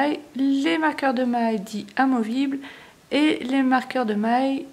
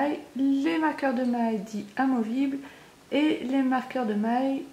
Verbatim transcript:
les marqueurs de maille dits amovibles et les marqueurs de maille